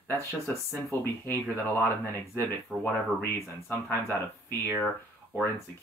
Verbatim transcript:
That's just a sinful behavior that a lot of men exhibit for whatever reason, sometimes out of fear or insecurity.